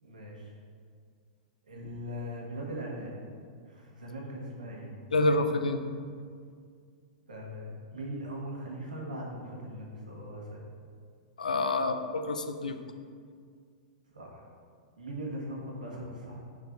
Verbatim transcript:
ماشي. ال- بلاد العراق زمان كان اسمها ايه؟ بلاد الرافدين. تمام. مين أول خليفة بعد وفاة النبي صلى الله عليه وسلم؟ آه، أبو بكر الصديق. صح. مين اللي اتلقب بأسد الصحراء؟